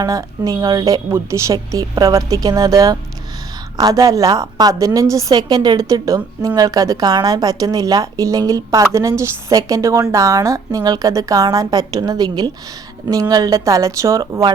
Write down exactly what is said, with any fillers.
ആണ് നിങ്ങളുടെ ബുദ്ധിശക്തി പ്രവർത്തിക്കുന്നത്. അതല്ല പതിനഞ്ച് സെക്കൻഡ് എടുത്തിട്ടും നിങ്ങൾക്കത് കാണാൻ പറ്റുന്നില്ല, ഇല്ലെങ്കിൽ പതിനഞ്ച് സെക്കൻഡ് കൊണ്ടാണ് നിങ്ങൾക്കത് കാണാൻ പറ്റുന്നതെങ്കിൽ നിങ്ങളുടെ തലച്ചോർ